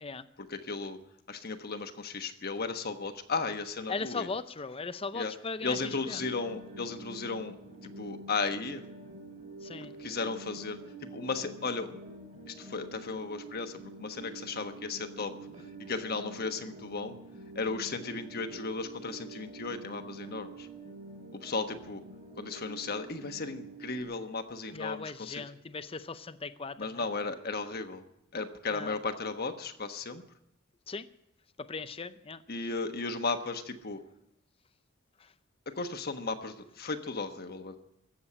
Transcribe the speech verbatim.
Yeah. Porque aquilo acho que tinha problemas com X P, ou era só bots. Ah, e a cena Era só bots, bro, era só bots yeah. para ganhar. Eles introduziram, eles introduziram tipo A I. Sim. Quiseram fazer, tipo, uma cena, olha, isto foi, até foi uma boa experiência, porque uma cena que se achava que ia ser top e que afinal não foi assim muito bom, era os cento e vinte e oito jogadores contra cento e vinte e oito em mapas enormes. O pessoal, tipo, quando isso foi anunciado, Ih, vai ser incrível, mapas enormes. Já, com gente, cento... tiveste ser só sessenta e quatro. Mas não, era, era horrível. Era porque era, a maior parte era bots, quase sempre. Sim, para preencher. Yeah. E, e os mapas, tipo, a construção de mapas foi tudo horrível, mano.